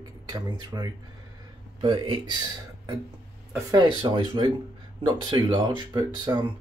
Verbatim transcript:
coming through, but it's a, a fair size room, not too large, but um,